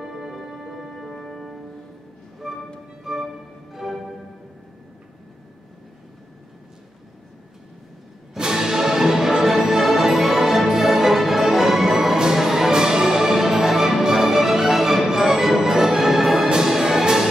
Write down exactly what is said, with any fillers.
(no speech)